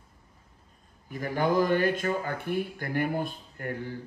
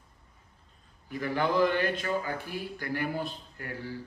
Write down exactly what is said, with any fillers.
Y del lado derecho aquí tenemos el